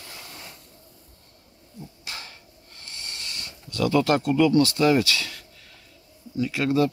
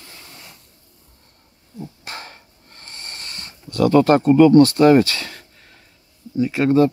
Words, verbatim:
Зато так удобно ставить. Никогда